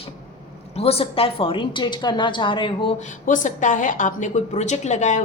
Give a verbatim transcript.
हो सकता है फॉरेन ट्रेड करना चाह रहे हो हो सकता है आपने कोई प्रोजेक्ट लगाया